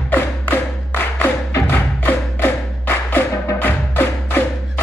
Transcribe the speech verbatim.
(no speech)